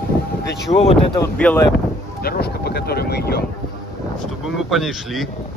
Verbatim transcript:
Для чего вот эта вот белая дорожка, по которой мы идем? Чтобы мы по ней шли.